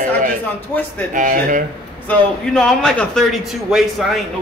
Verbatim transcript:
I just untwisted and uh-huh. shit. So, you know, I'm like a thirty-two waist, so I ain't no